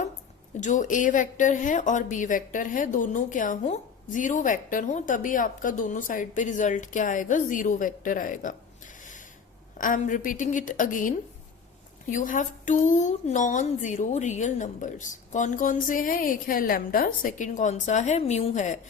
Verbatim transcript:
जो ए वेक्टर है और बी वेक्टर है दोनों क्या हो, जीरो वेक्टर हो, तभी आपका दोनों साइड पे रिजल्ट क्या आएगा, जीरो वेक्टर आएगा। I am repeating it again, you have to non zero real numbers. कौन कौन से हैं, एक है लैम्डा, सेकंड कौन सा है, म्यू है।